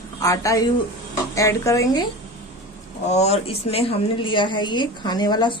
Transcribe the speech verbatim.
आटा ऐड करेंगे और इसमें हमने लिया है ये खाने वाला